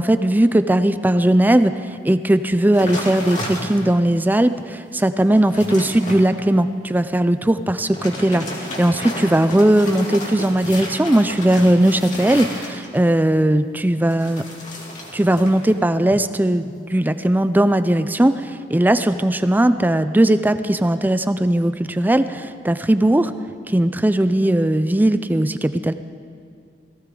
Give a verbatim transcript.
En fait, vu que tu arrives par Genève et que tu veux aller faire des trekking dans les Alpes, ça t'amène en fait au sud du lac Léman. Tu vas faire le tour par ce côté-là. Et ensuite, tu vas remonter plus dans ma direction. Moi, je suis vers Neuchâtel. Euh, tu vas, tu vas remonter par l'est du lac Léman dans ma direction. Et là, sur ton chemin, tu as deux étapes qui sont intéressantes au niveau culturel. Tu as Fribourg, qui est une très jolie euh, ville, qui est aussi capitale